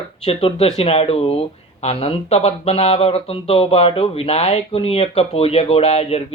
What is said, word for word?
చతుర్దశి నాడు అనంత పద్మనాభ వ్రతంతో పాటు వినాయకుని యొక్క పూజ కూడా జరిపి